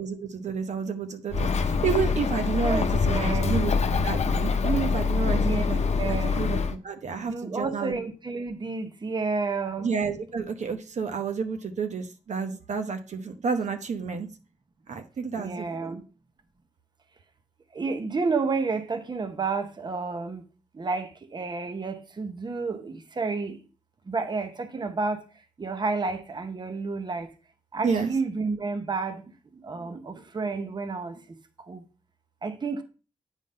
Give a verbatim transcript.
Even if I do not write it in my to-do list like that day, even if I do not write it in my, my to-do list for that day, I have to You also journal. include it, yeah. Yes, because okay, okay, so I was able to do this. That's that's actually that's an achievement. I think that's it for Yeah. me. Y- Do you know when you're talking about um like uh, your to do sorry but uh, talking about your highlights and your low lights? I Yes. actually remembered um a friend when I was in school. I think